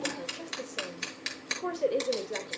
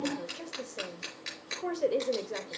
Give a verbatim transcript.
No, just the same. Of course, it isn't exactly